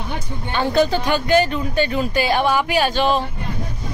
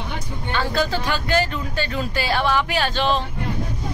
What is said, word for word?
Uncle तो थक गए ढूंढते ढूंढते, अब आप ही आ जाओ।